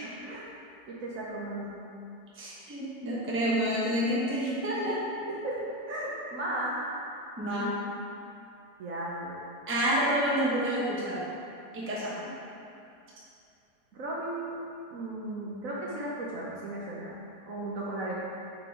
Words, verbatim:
कितने साल umur? Udah keren banget gitu. Maaf. Maaf. Ya. Ada teman terbuka yang bicara. Ika sama. Robi, hmm, creo que sí la he escuchado, sí me suena. O un toco de